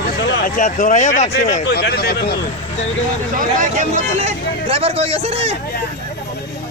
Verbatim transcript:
আচ্ছা তোরাইয়া বাকছে ড্রাইভার কই গেছে রে